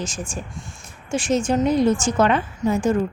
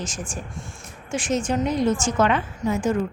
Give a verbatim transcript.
এসেছে, তো সেই জন্যই লুচি করা, নয়তো রুটি।